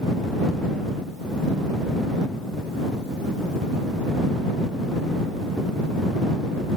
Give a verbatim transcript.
(no speech)